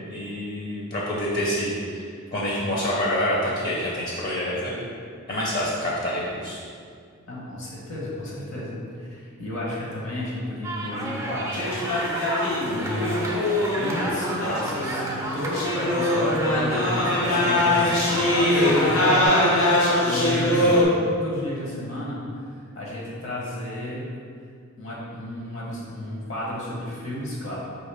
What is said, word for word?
E pra poder ter esse. Quando a gente mostrar pra galera, tá aqui, já tem esse projeto, é, é mais fácil captar recurso. Não, com certeza, com certeza. E eu acho que também a gente podia incluir a parte todos os dias da semana, a gente trazer um, um, um quadro sobre filmes, claro.